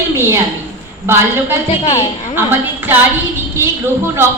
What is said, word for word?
মেয়ে আমি। বাল্যকাল থেকে আমাদের চারিদিকে গ্রহ